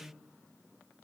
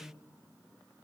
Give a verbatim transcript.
(no speech)